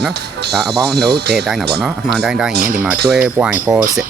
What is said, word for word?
နော်ဒါအပေါင်းနှုတ်တဲတိုင်းတာပေါ့နော်အမှန်တိုင်းတိုင်းရင်ဒီမှာtwelve point four six